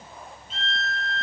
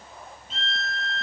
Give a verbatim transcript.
(no speech)